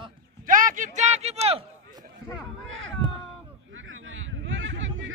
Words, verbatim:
Jack him, Jack him!